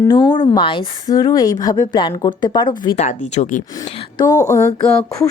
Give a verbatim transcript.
নূর মাইসুরও এইভাবে প্ল্যান করতে পারো উইথ আদিযোগী। তো খুব